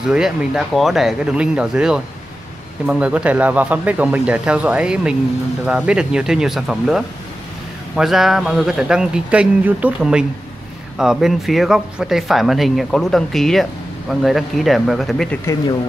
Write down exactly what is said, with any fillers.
Dưới ấy, mình đã có để cái đường link ở dưới rồi, thì mọi người có thể là vào fanpage của mình để theo dõi mình và biết được nhiều thêm nhiều sản phẩm nữa. Ngoài ra mọi người có thể đăng ký kênh YouTube của mình. Ở bên phía góc tay phải màn hình có nút đăng ký đấy, mọi người đăng ký để mà có thể biết được thêm nhiều